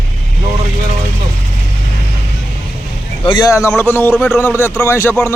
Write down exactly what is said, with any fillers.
okay, നമ്മളിപ്പോൾ നൂറ് metre നമ്മുടെ എത്ര വൈൻ ഷോപ്പാണ്